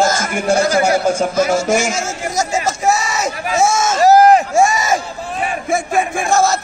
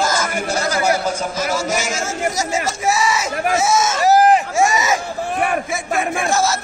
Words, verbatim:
समारंभ संपन्न होतोय.